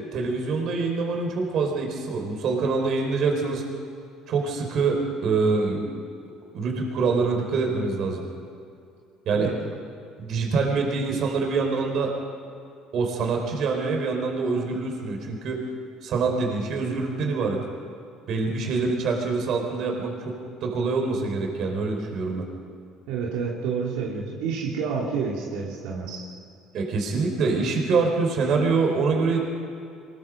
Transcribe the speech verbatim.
Televizyonda yayınlamanın çok fazla eksisi var. Ulusal kanalda yayınlayacaksanız çok sıkı e, rütük kurallarına dikkat etmeniz lazım. Yani dijital medya insanları bir yandan da o sanatçı camiaya bir yandan da o özgürlüğü sunuyor. Çünkü sanat dediği şey özgürlükten ibaret. Belli bir şeylerin çerçevesi altında yapmak çok da kolay olmasa gerek yani, öyle düşünüyorum ben. Evet evet, doğru söylüyorsun. İş yükü artıyor ister istemez. Ya kesinlikle iş yükü artıyor, senaryo ona göre